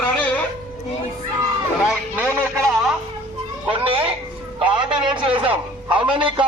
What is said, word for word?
Right, మేము ఇక్కడ కొన్ని కాంటినెంట్స్ వేసాం. How many